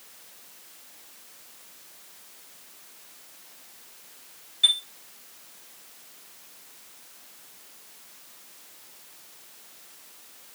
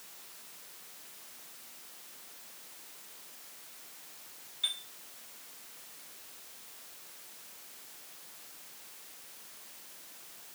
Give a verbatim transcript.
(no speech)